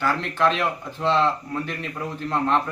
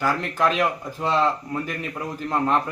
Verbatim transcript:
ધાર્મિક કાર્ય અથવા મંદિરની પ્રવૃત્તિમાં મહાપ્રસાદ